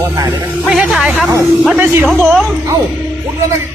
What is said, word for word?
ถ่ายเลยไหมไม่ให้ถ่ายครับมันเป็นสิทธิ์ของผมเอ้าคุณก็